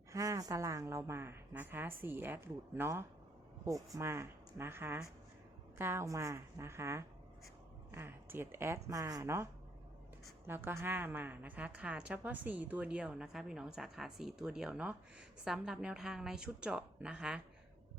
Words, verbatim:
ห้าตารางเรามานะคะสี่แอดหลุดเนาะหกมานะคะเก้ามานะคะอ่าเจ็ดแอดมาเนาะแล้วก็ห้ามานะคะขาดเฉพาะสี่ตัวเดียวนะคะพี่น้องจากขาดสี่ตัวเดียวเนาะสำหรับแนวทางในชุดเจาะนะคะ